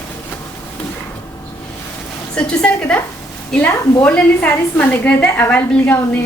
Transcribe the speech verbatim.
So చూసారు కదా, ఇలా బోల్డ్ అన్ని శారీస్ మన దగ్గర అయితే అవైలబుల్గా ఉన్నాయి.